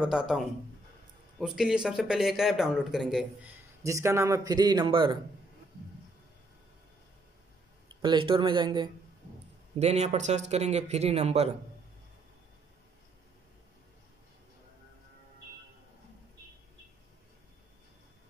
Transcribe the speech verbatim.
बताता हूँ। उसके लिए सबसे पहले एक ऐप डाउनलोड करेंगे जिसका नाम है फ्री नंबर। प्ले स्टोर में जाएंगे, देन यहाँ पर सर्च करेंगे फ्री नंबर।